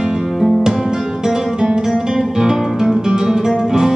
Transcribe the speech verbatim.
(no speech)